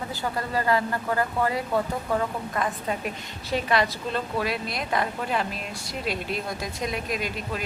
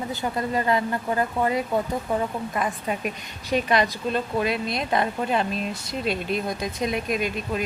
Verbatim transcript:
আমাদের সকালবেলা রান্না করা করে কত রকম কাজ থাকে, সেই কাজগুলো করে নিয়ে তারপরে আমি এসেছি রেডি হতে, ছেলেকে রেডি করি।